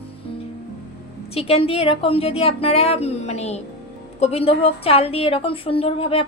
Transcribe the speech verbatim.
chicken দিয়ে এরকম যদি আপনারা মানে গোবিন্দভোগ চাল দিয়ে এরকম সুন্দরভাবে